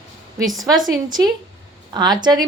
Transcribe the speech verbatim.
విశ్వసించి ఆచరి